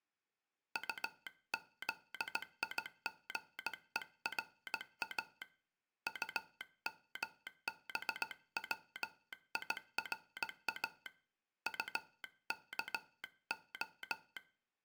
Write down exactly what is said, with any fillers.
(no speech)